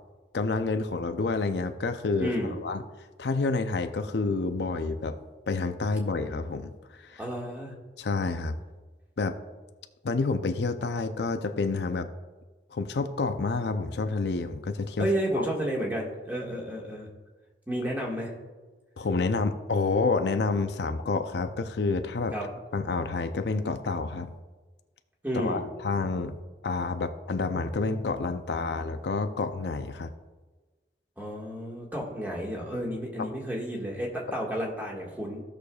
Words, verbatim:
กำลังเงินของเราด้วยอะไรเงี้ยครับก็คืออืมแบบว่าถ้าเที่ยวในไทยก็คือบ่อยแบบไปทางใต้บ่อยครับผมเอาล่ะใช่ครับแบบตอนที่ผมไปเที่ยวใต้ก็จะเป็นทางแบบผมชอบเกาะมากครับผมชอบทะเลผมก็จะเที่ยว เอ้ยเอ้ยผมชอบทะเลเหมือนกันเออเออเออเออมีแนะนำไหมผมแนะนำอ๋อแนะนำสามเกาะครับก็คือถ้าแบบครับทางอ่าวไทยก็เป็นเกาะเต่าครับอืมแต่ว่าทางอ่าแบบอันดามันก็เป็นเกาะลันตาแล้วก็เกาะไหงครับอ๋อเกาะไหงเหรอเออนี่ไม่อันนี้ไม่เคยได้ยินเลยไอ้เต่ากัลลันตาเนี่ยคุ้น